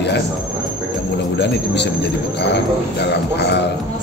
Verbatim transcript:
Ya, yang mudah-mudahan itu bisa menjadi bekal dalam hal